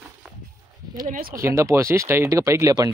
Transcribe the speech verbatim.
కింద పోసి స్ట్రైట్గా పైకి లేపండి.